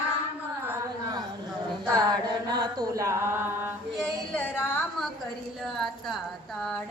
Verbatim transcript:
ताडण तुला येईल राम करील आता ताड